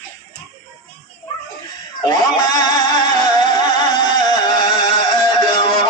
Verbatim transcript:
وما